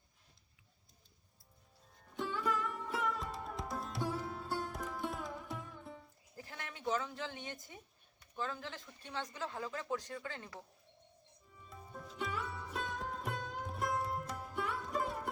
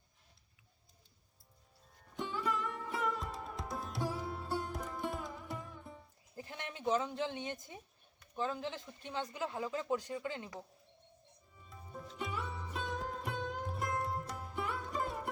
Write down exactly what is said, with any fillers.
এখানে আমি গরম জল নিয়েছি, গরম জলে শুটকি মাছগুলো ভালো করে পরিষ্কার করে নিব।